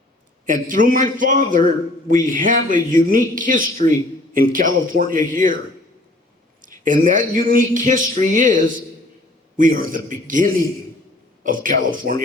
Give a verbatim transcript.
And through my father, we have a unique history in California here. And that unique history is we are the beginning of California.